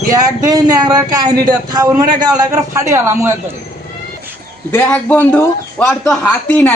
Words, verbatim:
একদিন ন্যাংরার কাহিনীটা থাউর মেরে গালটা করে ফাটিয়ে গেলাম একবারে। দেখ বন্ধু, ওর তো হাতি নাই।